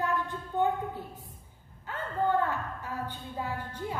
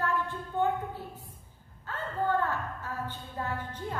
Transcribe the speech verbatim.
atividade de português. Agora, a atividade de